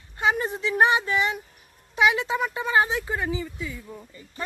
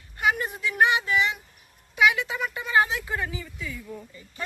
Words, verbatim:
আপনি যদি না দেন তাহলে তো আমার টাকা আদায় করে নিতে হইব।